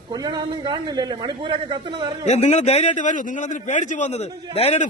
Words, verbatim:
കൊല്ലണമെന്നും കാണുന്നില്ലല്ലേ? മണിപ്പൂരൊക്കെ കത്തുന്നത് അറിഞ്ഞു. നിങ്ങൾ ധൈര്യമായിട്ട് വരൂ. നിങ്ങൾ അതിന് പേടിച്ചു പോകുന്നത് ധൈര്യമായിട്ട്